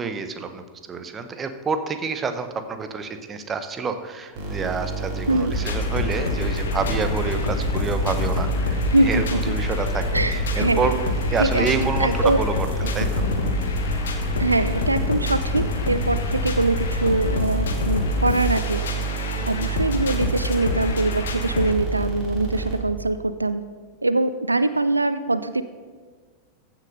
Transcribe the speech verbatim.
হয়ে গিয়েছিল আপনি বুঝতে পেরেছিলেন। তো এরপর থেকে কি সাধারণত আপনার ভেতরে সেই চেঞ্জটা আসছিল? যে আচ্ছা যেকোনো ডিসিশন হইলে যে ওই যে ভাবিয়া করিও কাজ করিও ভাবিও না। এরকম যে বিষয়টা থাকে। এরপর কি আসলে এই মূল মন্ত্রটা ফলো করতেন, তাই তো? হ্যাঁ, এটা একদম সঠিক। যে কাজটা করলে করার আগে করতাম এবং দাঁড়িপাল্লার পদ্ধতি